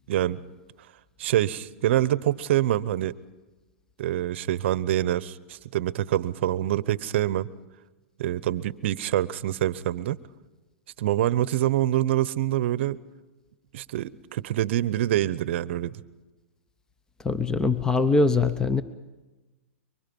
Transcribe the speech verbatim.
Yani şey genelde pop sevmem. Hani e, şey Hande Yener, işte Demet Akalın falan onları pek sevmem. E, tabii bir, bir iki şarkısını sevsem de. İşte Mabel Matiz ama onların arasında böyle işte kötülediğim biri değildir yani öyle diyeyim. Tabii canım, parlıyor zaten.